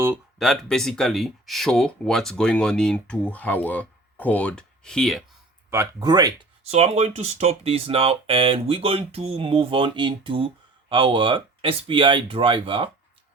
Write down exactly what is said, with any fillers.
So that basically show what's going on into our code here. But great. So I'm going to stop this now, and we're going to move on into our S P I driver.